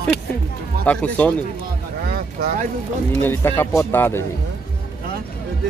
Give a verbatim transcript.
Tá com sono? Ah, tá. A menina ali tá capotada, gente.